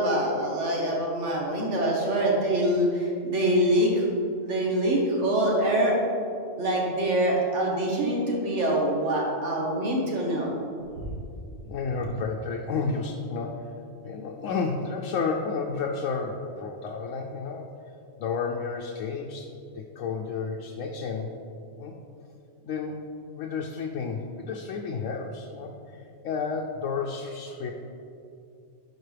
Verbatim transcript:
Alla window sure they they leak they leak cold air like they're auditioning to be a wa- a wind tunnel. Eh, Pretty obvious, you know. You know, traps are, you know, traps are brutal, like, you know. The warmer escapes, the colder snakes in. Hmm? Then with the stripping, with the stripping helps, you know. Uh, doors sweep